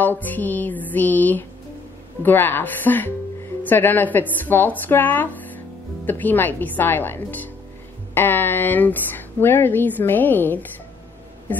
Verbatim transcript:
L T Z graph. So I don't know if it's false graph. The P might be silent. And where are these made? Is